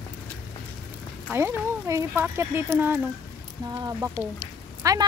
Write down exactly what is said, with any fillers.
Ayan oh, may paakyat dito na ano, na bako. Hi, Ma!